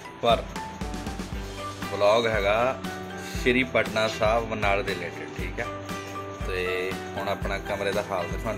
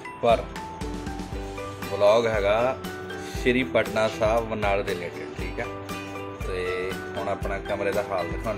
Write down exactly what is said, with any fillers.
पर व्लॉग हैगा श्री पटना साहब नाल रिलेटेड, ठीक है। तो हुण अपना कमरे का हाल दिखाने